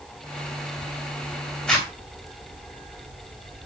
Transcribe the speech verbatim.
(no speech)